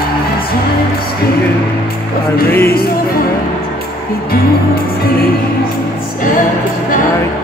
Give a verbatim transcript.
I raise